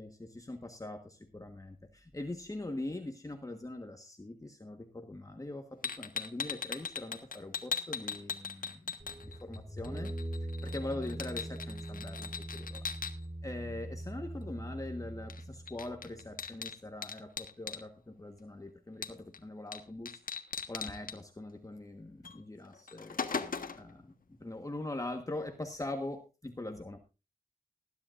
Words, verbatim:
Sì, ci sono passato sicuramente. E vicino lì, vicino a quella zona della City, se non ricordo male, io avevo fatto nel duemilatredici, ero andato a fare un corso di, di formazione perché volevo diventare receptionist a Berna, e, e se non ricordo male il, la, questa scuola per receptionist era, era, proprio, era proprio in quella zona lì, perché mi ricordo che prendevo l'autobus o la metro, a seconda di come mi, mi girasse, eh, prendevo l'uno o l'altro e passavo in quella zona.